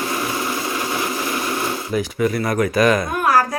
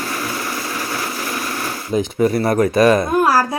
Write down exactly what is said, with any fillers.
ಇಲ್ಲ ಇಷ್ಟು ಬೇರೆ ನಾಗೋಯ್ತಾ?